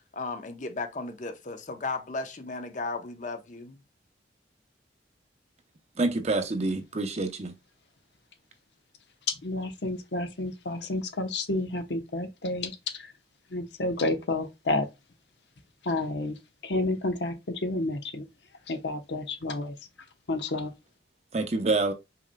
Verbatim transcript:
um, and get back on the good foot. So God bless you, man of God. We love you. Thank you, Pastor D. Appreciate you. Blessings, blessings, blessings, Coach C. Happy birthday. I'm so grateful that I came in contact with you and met you. May God bless you always. Much love. Thank you, Val.